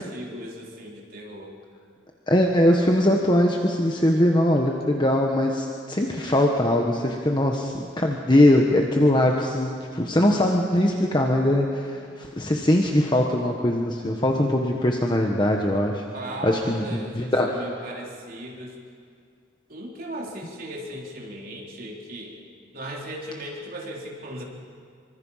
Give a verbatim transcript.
Antigos, assim, de terror. É, é, os filmes atuais, tipo assim, você vê, não, le- legal, mas sempre falta algo. Você fica, nossa, cadê aquilo lá? Eu preciso, tipo, você não sabe nem explicar, mas é, você sente que falta alguma coisa no filme. Falta um pouco de personalidade, eu acho. Acho que Falta, eles não são vida. muito parecidos. Um que eu assisti recentemente, que. Não, recentemente, tipo assim, cinco anos.